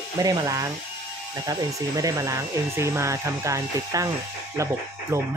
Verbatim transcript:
ไม่ได้มาล้างนะครับ เอ็น ซี ไม่ได้มาล้าง เอ็น ซี มาทำการติดตั้งระบบลม